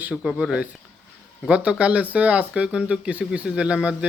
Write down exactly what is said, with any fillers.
সুখবর রয়েছে। গতকালের চেয়ে আজকেও কিন্তু কিছু কিছু জেলার মধ্যে